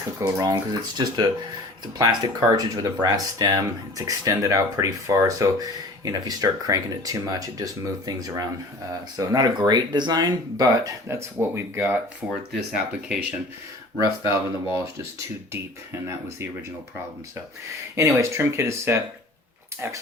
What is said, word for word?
could go wrong, because it's just a, it's a plastic cartridge with a brass stem. It's extended out pretty far, so you know, if you start cranking it too much, it just moves things around. Uh, so not a great design, but that's what we've got for this application. Rough valve in the wall is just too deep, and that was the original problem. So anyways, trim kit is set. Excellent.